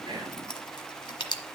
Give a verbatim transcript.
(no speech)